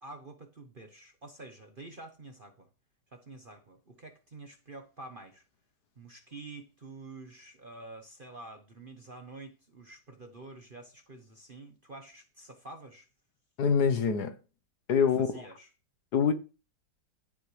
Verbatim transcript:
água para tu beberes. Ou seja, daí já tinhas água. Já tinhas água. O que é que tinhas que preocupar mais? Mosquitos, uh, sei lá, dormires à noite, os predadores e essas coisas assim. Tu achas que te safavas? Imagina, O que é que eu, fazias? eu